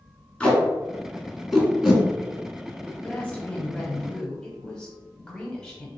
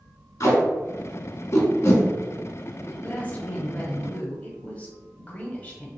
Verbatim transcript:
But as to being red and blue, it was greenish in